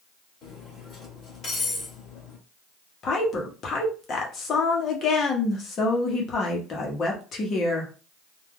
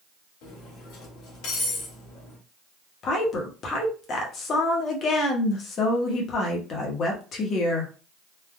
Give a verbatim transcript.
Piper, pipe that song again. So he piped, I wept to hear.